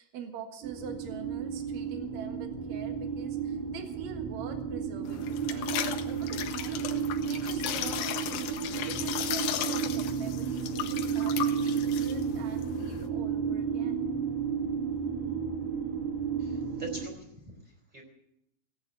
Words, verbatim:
in boxes or journals, treating them with care because they feel worth preserving. And over the time, they just learn to appreciate the memories we start to revisit and feel all over again. That's true.